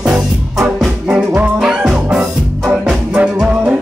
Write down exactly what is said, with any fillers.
You want it? You want it?